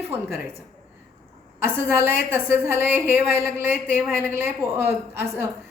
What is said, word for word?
phone करायचा, असं झालंय तसं झालंय, हे व्हायला लागलंय ते व्हायला लागलंय, असं